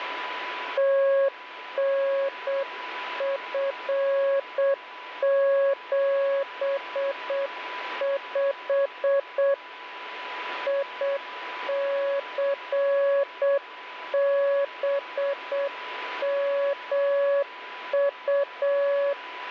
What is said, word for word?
(no speech)